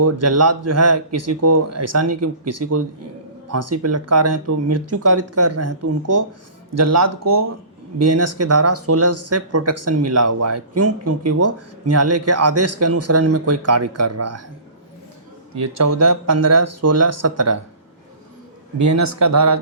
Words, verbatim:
तो जल्लाद जो है किसी को ऐसा नहीं कि किसी को फांसी पे लटका रहे हैं तो मृत्यु कारित कर रहे हैं, तो उनको जल्लाद को बी एन एस के धारा सोलह से प्रोटेक्शन मिला हुआ है। क्यों? क्योंकि वो न्यायालय के आदेश के अनुसरण में कोई कार्य कर रहा है। ये चौदह, पंद्रह, सोलह, सत्रह बी एन एस का धारा